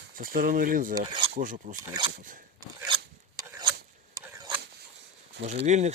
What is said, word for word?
Со стороны линзы кожа просто вот этот. Можжевельник